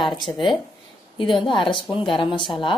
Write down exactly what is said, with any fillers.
அரைச்சது. இது வந்து அரை ஸ்பூன் கரம் மசாலா,